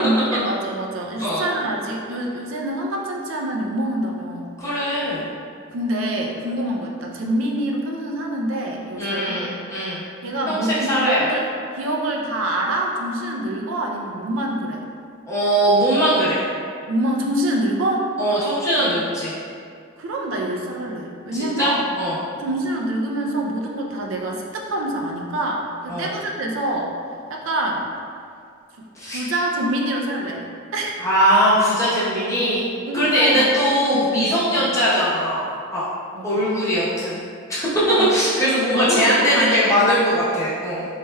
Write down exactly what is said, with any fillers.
맞아, 맞아. 어, 숫자는 아직 요, 요새는 환갑 잔치하면 욕먹는다며. 그래. 근데 궁금한 거 있다. 잼민이로 평생 사는데 요새 음, 음. 걔가 평생 뭔 살아야 돼. 기억을 기억을 다 알아? 정신은 늙어? 아니면 몸만 그래? 어, 몸만 그래. 몸만 정신은 늙어? 어, 정신은 늙지. 그럼 나 얘 썰래. 왜냐면 진짜? 어, 정신을 늙으면서 모든 걸 다 내가 습득하면서 아니까 그 어. 떼부자돼서 약간 부자 잼민이로 살래. 아, 부자 잼민이? 그런데 얘는 또 미성년자잖아. 아, 얼굴이 여튼. 그래서 뭔가 제한되는 게 많을 것 같아. 어.